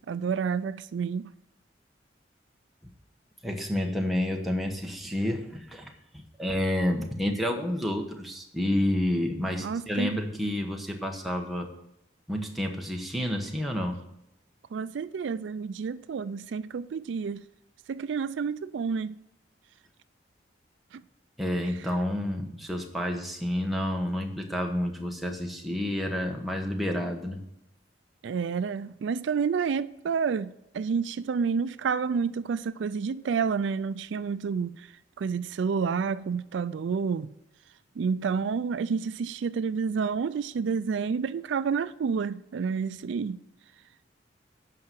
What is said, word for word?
Adorava X-Men. X-Men também, eu também assisti, é, entre alguns outros. E mas Nossa, você tem. lembra que você passava muito tempo assistindo, assim ou não? Com certeza, o dia todo, sempre que eu pedia. Ser criança é muito bom, né? É, então, seus pais assim não não implicavam muito em você assistir, era mais liberado, né? Era. Mas também na época a gente também não ficava muito com essa coisa de tela, né? Não tinha muito coisa de celular, computador. Então a gente assistia televisão, assistia desenho e brincava na rua. Era isso aí.